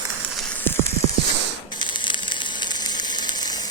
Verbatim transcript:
(no speech)